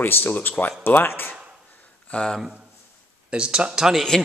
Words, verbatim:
It still looks quite black. Um, there's a t tiny hint